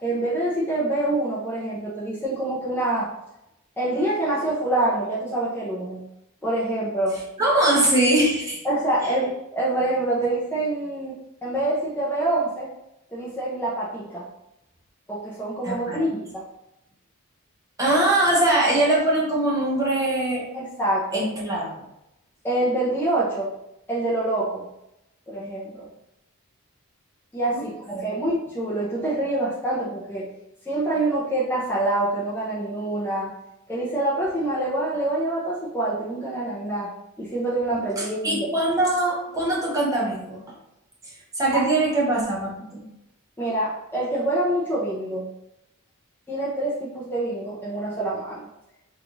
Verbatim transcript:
en vez de decirte B uno, por ejemplo, te dicen como que una, el día que nació fulano, ya tú sabes que es lunes, por ejemplo. ¿Cómo así? O sea, el, el, por ejemplo, te dicen, en vez de decirte B once, te dicen la patica, porque son como brillitas. Ah, o sea, ella le ponen como nombre. Exacto. En claro. El veintiocho, el de lo loco, por ejemplo. Y así, porque es muy chulo, y tú te ríes bastante, porque siempre hay uno que está salado, que no gana ni una, que dice la próxima le voy a, le voy a llevar todo su cuarto, y nunca gana nada, y siempre tiene una pendiente. ¿Y cuándo, cuándo tú cantas bingo? O sea, ¿qué tiene que pasar? Mira, el que juega mucho bingo tiene tres tipos de bingo en una sola mano.